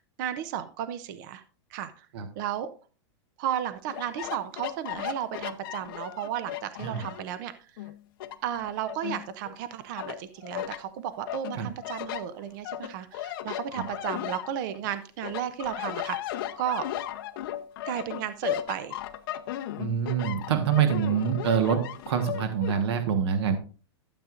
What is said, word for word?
งานที่ สอง ก็ไม่เสียค่ะ ครับ แล้วพอหลังจากงานที่ สอง เขาเสนอให้เราไปทำประจำเนาะ เพราะว่าหลังจากที่เราทำไปแล้วเนี่ย อ่า เราก็อยากจะทำแค่พาร์ตไทม์แหละจริง ๆ แล้ว แต่เขาก็บอกว่า "เออ มาทครับ ำประจำเถอะ" อะไรเงี้ย ใช่ไหมคะ เราก็ไปทำประจำ เราก็เลยงาน งานแรกที่เราทำอะค่ะ ก็กลายเป็นงานเสริมไป อืม ทำ ทำไมถึง เอ่อ ลดความสัมพันธ์ของงานแรกลงนะ งั้น?